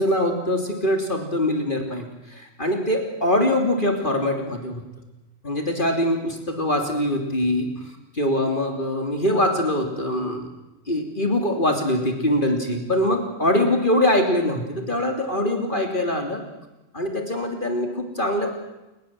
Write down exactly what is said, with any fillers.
नाव होतं secrets of the millionaire mind आणि ते ऑडिओ बुक या फॉर्मॅटमध्ये होतं. म्हणजे त्याच्या आधी मी पुस्तकं वाचली होती किंवा मग मी हे वाचलं होतं, ई बुक वाचले होते किंडलची, पण मग ऑडिओ बुक एवढे ऐकले नव्हते. तर त्यावेळेला ते ऑडिओ बुक ऐकायला आलं आणि त्याच्यामध्ये त्यांनी खूप चांगल्या